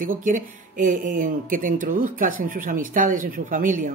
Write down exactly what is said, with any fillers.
Diego quiere eh, eh, que te introduzcas en sus amistades, en su familia.